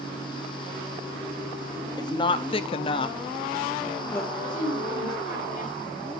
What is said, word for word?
It's not thick enough.